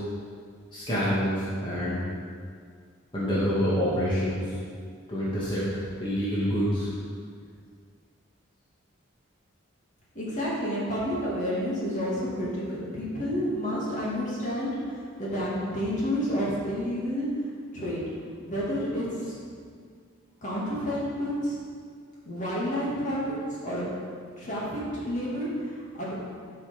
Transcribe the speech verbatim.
scams and undercover operations to intercept illegal goods. Exactly, and public awareness is also critical. People must understand the dam- dangers of illegal trade, whether it's counterfeit goods, wildlife products, or trafficked labor.